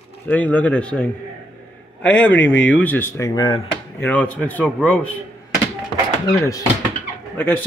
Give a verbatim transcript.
See, look at this thing. I haven't even used this thing, man. You know, it's been so gross. Look at this. Like I said.